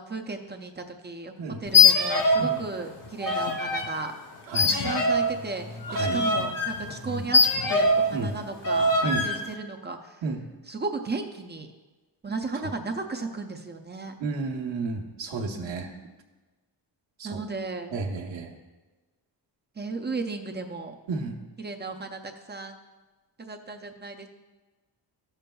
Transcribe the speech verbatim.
プーケットにいた時、うん、ホテルでもすごく綺麗なお花がたくさん咲いてて、でしかもなんか気候に合ってお花なのか、安定してるのか、うん、すごく元気に同じ花が長く咲くんですよね。うん、そうですね。なので、えーえー、ウェディングでも綺麗なお花たくさん飾ったんじゃないですか。